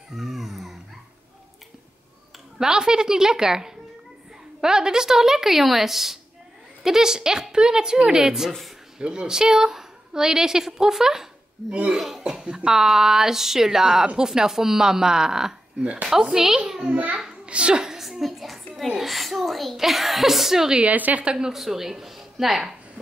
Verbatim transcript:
Mm. Waarom vind je het niet lekker? Wel, dit is toch lekker, jongens? Dit is echt puur natuur, dit. Nee, muf. Heel muf. Sil, wil je deze even proeven? Nee. Ah, Sulla, proef nou voor mama. Nee. Ook niet? Nee. So het is niet echt lekker. Sorry. Sorry, hij zegt ook nog sorry. Nou ja.